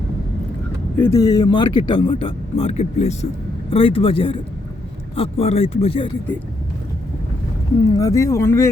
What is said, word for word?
ఇది మార్కెట్ అనమాట, market place, రైతు బజారు, అక్వా రైతు బజార్. ఇది అది వన్ వే